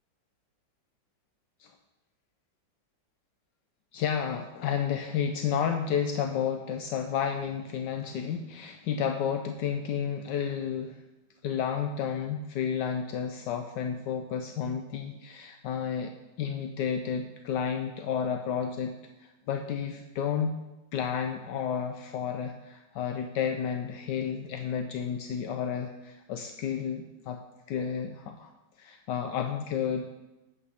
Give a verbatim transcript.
Yeah, and it's not just about uh, surviving financially, it's about thinking uh, long term. Freelancers often focus on the uh, imitated client or a project, but if don't plan or for a, a retirement, health emergency, or a, a skill upgrade, uh, upgrade